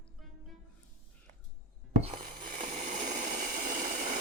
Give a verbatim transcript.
(no speech)